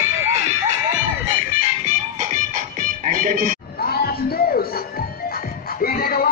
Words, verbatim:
And that is